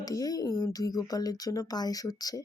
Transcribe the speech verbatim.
দিয়ে দুই গোপালের জন্য পায়েস হচ্ছে।